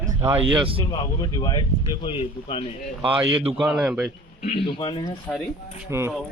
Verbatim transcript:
हाँ यस में डिवाइड देखो ये दुकानें हाँ ये दुकान है भाई दुकानें हैं सारी तो